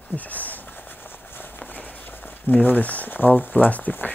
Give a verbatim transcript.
This is, middle is all plastic.